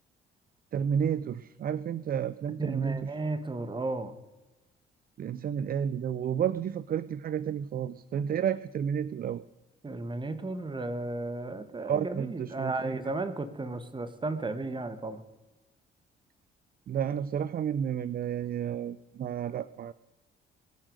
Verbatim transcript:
ترمينيتور، عارف انت افلام ترمينيتور؟ ترمينيتور، اه. الانسان الآلي ده، وبرضه دي فكرتني بحاجة تانية خالص. طب انت ايه رأيك في ترمينيتور الاول؟ ترمينيتور آه ارنولد جميل، أنا يعني شوارزنيجر. زمان كنت مستمتع بيه يعني طبعا. لا انا بصراحة من من- يعني ما لا